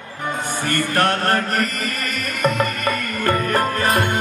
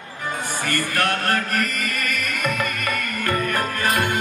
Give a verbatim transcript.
सीता लगी